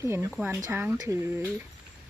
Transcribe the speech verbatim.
เห็นควานช้างถือ